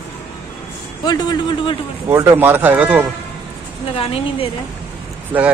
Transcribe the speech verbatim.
Bolt bolt bolt bolt bolt मार खाएगा तो अब लगाने नहीं दे रहा है।